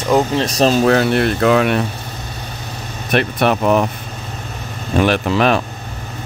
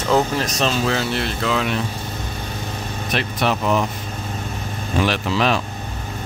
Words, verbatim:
Open it somewhere near your garden, take the top off, and let them out.